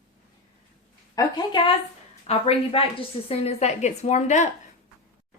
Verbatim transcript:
Okay, guys, I'll bring you back just as soon as that gets warmed up.